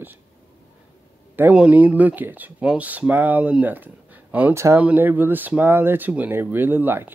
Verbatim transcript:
They won't even look at you, won't smile or nothing. Only time when they really smile at you when they really like you.